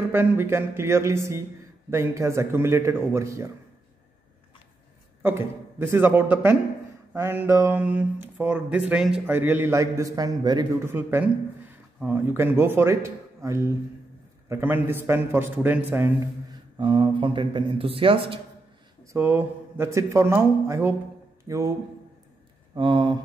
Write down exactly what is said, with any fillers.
pen, we can clearly see the ink has accumulated over here. Okay, this is about the pen, and um, for this range I really like this pen. Very beautiful pen. Uh, you can go for it. I'll recommend this pen for students and uh, fountain pen enthusiasts. So that's it for now. I hope you uh,